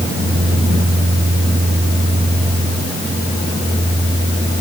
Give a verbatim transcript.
(no speech)